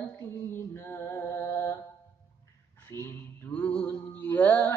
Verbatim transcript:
في الدنيا